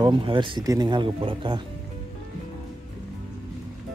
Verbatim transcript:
Vamos a ver si tienen algo por acá.